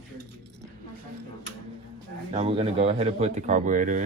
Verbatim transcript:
Now we're gonna go ahead and put the carburetor in.